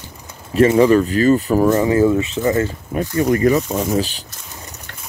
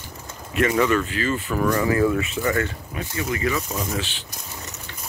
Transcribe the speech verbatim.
get another view from around the other side. Might be able to get up on this